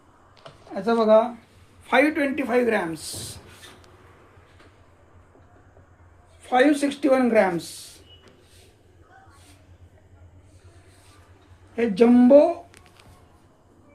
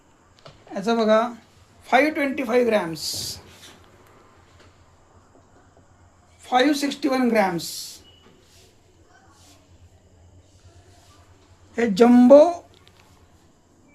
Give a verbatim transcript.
याचं बघा five twenty five grams, five sixty one grams. हे जम्बो